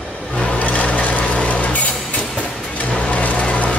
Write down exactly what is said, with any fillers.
(no speech)